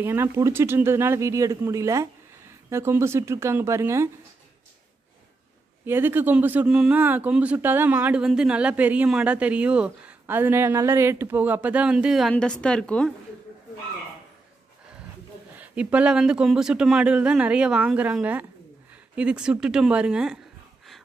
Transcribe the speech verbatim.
ஏன்னா பிடிச்சிட்டு இருந்ததுனால வீடியோ எடுக்க முடியல. இந்த கொம்பு சுட்டுருக்காங்க பாருங்கள். எதுக்கு கொம்பு சுடணுன்னா கொம்பு சுட்டாதான் மாடு வந்து நல்லா பெரிய மாடாக தெரியும், அது நல்லா ரேட்டு போகும், அப்போ தான் வந்து அந்தஸ்தாக இருக்கும். இப்போல்லாம் வந்து கொம்பு சுட்ட மாடுகள் தான் நிறைய வாங்குறாங்க. இதுக்கு சுட்டுட்டோம் பாருங்கள்.